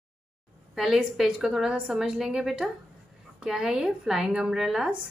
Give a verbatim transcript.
पहले इस पेज को थोड़ा सा समझ लेंगे बेटा। क्या है ये? Flying umbrellas.